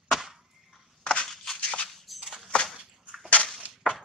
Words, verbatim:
(no speech)